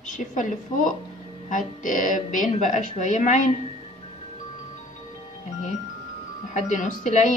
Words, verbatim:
الشفة اللي فوق هتبان بقى شوية معانا اهي لحد نص العين.